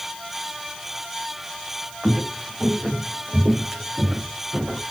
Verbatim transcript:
(no speech)